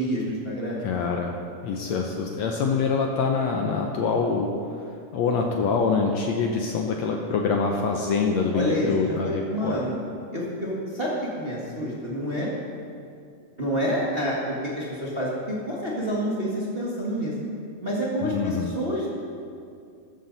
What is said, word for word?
no Instagram. Cara, isso é assusta essa mulher ela tá na na atual ou na atual ou na antiga edição daquela programa A Fazenda do Olha isso, do da Record. mano, eu eu sabe o que que me assusta? Não é não é, ah, o que que as pessoas fazem, porque com certeza ela não fez isso pensando nisso, mas é como as Uhum. pessoas